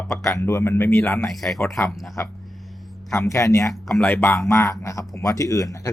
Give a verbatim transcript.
ประกันด้วยมันไม่มีร้านไหนใครเขาทำนะครับทำแค่นี้กำไรบางมากนะครับผมว่าที่อื่น